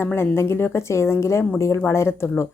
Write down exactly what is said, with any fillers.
നമ്മൾ എന്തെങ്കിലുമൊക്കെ ചെയ്തെങ്കിലേ മുടികൾ വളരത്തുള്ളൂ.